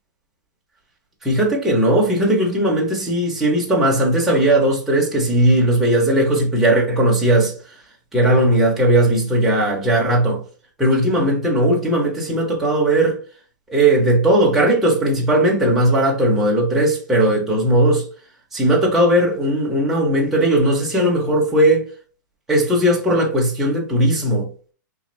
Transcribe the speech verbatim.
Fíjate que no, fíjate que últimamente sí, sí he visto más. Antes había dos, tres que sí los veías de lejos y pues ya reconocías que era la unidad que habías visto ya, ya rato. Pero últimamente no, últimamente sí me ha tocado ver eh, de todo, carritos principalmente, el más barato, el modelo tres, pero de todos modos sí me ha tocado ver un, un aumento en ellos. No sé si a lo mejor fue estos días por la cuestión de turismo.